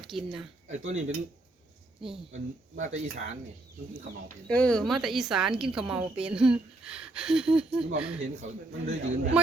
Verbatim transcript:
กินนะไอ้ตัวนี้เป็นนี่มันมาแต่อีสานนี่มันกินข้าวเมาเป็นเออมาแต่อีสานกินข้าวเมาเป็นมันบอกมันเห็นเขามันเลยยืน